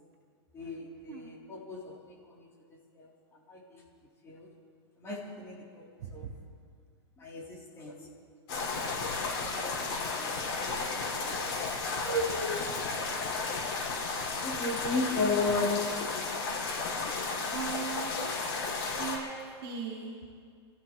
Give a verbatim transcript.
the, the purpose of me going to this health? Am I being fulfilled? Am I fulfilling the purpose of my existence? Thank you.